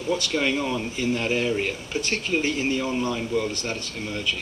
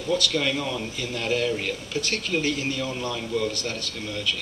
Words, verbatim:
What's going on in that area, particularly in the online world as that is emerging?